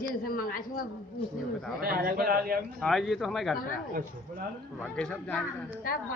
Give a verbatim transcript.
हाँ ये तो हमारे घर पे है। बाकी सब जाएंगे।